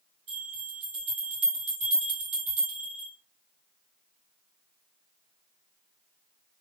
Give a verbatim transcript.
(no speech)